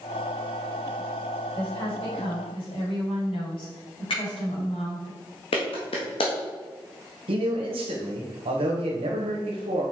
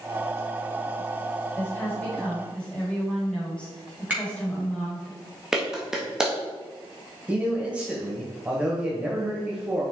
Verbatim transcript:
This has become, as everyone knows, a custom among the... He knew instantly, although he had never heard it before,